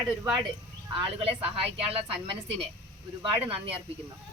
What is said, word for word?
ഒരുപാട് ആളുകളെ സഹായിക്കാനുള്ള സന്മനസ്സിന് ഒരുപാട് നന്ദി അർപ്പിക്കുന്നു.